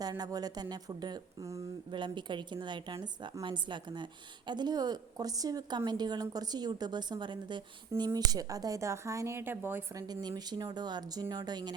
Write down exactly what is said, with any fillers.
സാധാരണ പോലെ തന്നെ ഫുഡ് വിളമ്പി കഴിക്കുന്നതായിട്ടാണ് മനസ്സിലാക്കുന്നത്. അതിൽ കുറച്ച് കമൻറ്റുകളും കുറച്ച് യൂട്യൂബേഴ്സും പറയുന്നത് നിമിഷ്, അതായത് അഹാനയുടെ ബോയ് ഫ്രണ്ട് നിമിഷിനോടോ അർജുനോടോ ഇങ്ങനെ